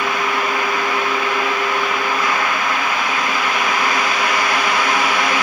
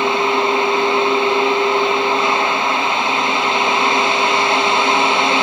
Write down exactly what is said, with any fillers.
(no speech)